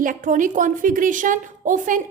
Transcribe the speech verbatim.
electronic configuration of an